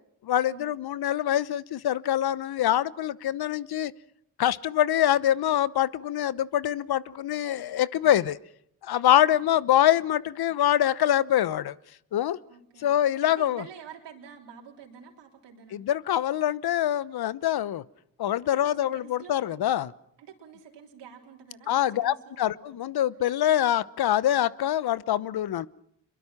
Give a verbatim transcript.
వాళ్ళిద్దరూ మూడు నెలల వయసొచ్చేసరికల్లాను ఈ ఆడపిల్ల కింద నుంచి కష్టపడి అదేమో పట్టుకుని ఆ దుప్పటిని పట్టుకుని ఎక్కిపోయేది. ఆ వాడేమో బాయ్ మట్టుకి వాడు ఎక్కలేకపోయేవాడు. ఆ! సో అంటే ఇలాగ ఇద్దరిలో ఎవరు పెద్ద? బాబు పెద్దనా? పాప పెద్దనా? ఇద్దరు కావాలంటే ఎంత ఒకళ్ళ తర్వాత ఒకళ్ళు సెకండ్స్‌లో పుడతారు గదా! అంటే కొన్ని సెకండ్స్ గ్యాప్ ఉంటది కదా! ఆ! ఆ గ్యాప్ సెకండ్స్‌లో ఉంటారు. ముందు పెళ్ళై ఆ అక్క అదే అక్క వాడి తమ్ముడునను.